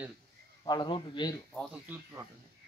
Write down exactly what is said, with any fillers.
వాళ్ళ రోడ్డు వేరు, అవతల తూర్పు రోడ్డు ఉంది.